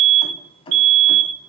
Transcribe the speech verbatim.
(no speech)